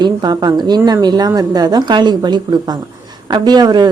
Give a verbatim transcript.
பார்ப்பாங்க. விண்ணம் இல்லாமல் இருந்தால் தான் காளிக்கு பலி கொடுப்பாங்க. அப்படியே அவர்